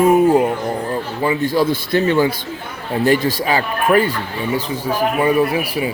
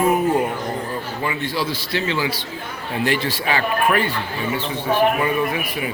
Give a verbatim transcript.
or, or one of these other stimulants, and they just act crazy. And this is this is one of those incidents.